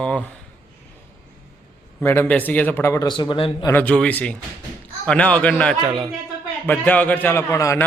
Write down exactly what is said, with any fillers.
Madam બેસી ગયા છે, ફટાફટ રસોઈ બનાવીને અને જોવી છે. આના વગર ના ચાલે, બધા વગર ચાલે પણ આના